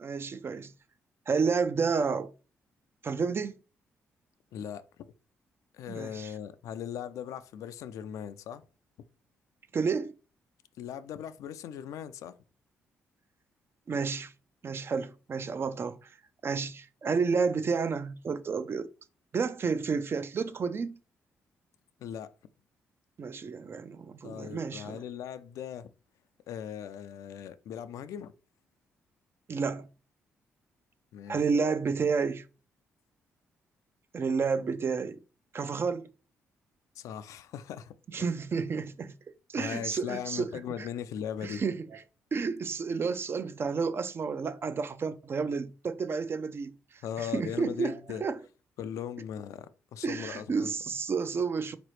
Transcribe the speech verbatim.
ماشي كويس. هل اللاعب ده فالفيردي؟ لا. ماشي. أه هل اللاعب ده بيلعب في باريس سان جيرمان صح؟ تقول ايه؟ اللاعب ده بيلعب في باريس سان جيرمان صح؟ ماشي. ماشي حلو، ماشي قربت اهو. ماشي، هل اللاعب بتاعنا قلت ابيض بيلعب في في في اتلتيكو مدريد؟ لا. ماشي يعني يعني هو المفروض طيب ماشي هل خلاص. اللاعب ده أه آه، بيلعب مهاجم؟ لا. هل ماشي. اللاعب بتاعي هل اللاعب بتاعي كفخال؟ صح. عايش، لا يا عم انت اجمد مني في اللعبة دي. الس- اللي هو السؤال بتاع لو اسمع ولا لا، ده حرفيا طيب لي تتبع عليه ريال مدريد. اه ريال مدريد كلهم آه، سمر اصلا. الس- الس- مش